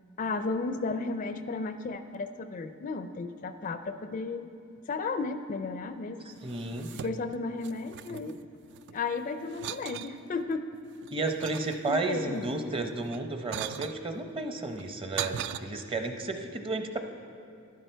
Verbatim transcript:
Ah, vamos dar um remédio para maquiar essa dor. Não, tem que tratar para poder sarar, né? Melhorar mesmo. Sim. Se for só tomar remédio, aí, aí vai tomar remédio. E as principais indústrias do mundo farmacêuticas não pensam nisso, né? Eles querem que você fique doente para